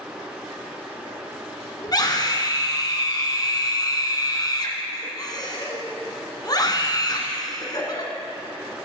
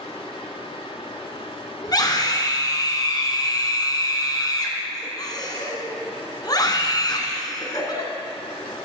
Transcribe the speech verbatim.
(no speech)